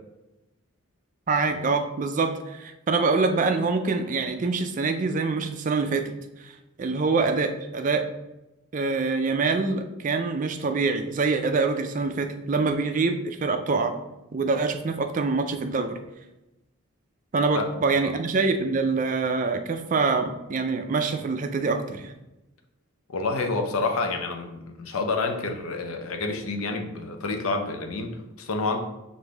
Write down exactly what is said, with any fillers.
معاك اه بالظبط. فانا بقول لك بقى ان هو ممكن يعني تمشي السنه دي زي ما مشيت السنه اللي فاتت، اللي هو اداء اداء آه يامال كان مش طبيعي زي اداء رودري السنه اللي فاتت، لما بيغيب الفرقه بتقع، وده شفناه في اكتر من ماتش في الدوري. فانا ب... يعني انا شايف ان الكفه يعني ماشيه في الحته دي اكتر يعني. والله هو بصراحة يعني أنا مش هقدر أنكر آه، إعجابي الشديد يعني بطريقة لعب لامين، خصوصا هو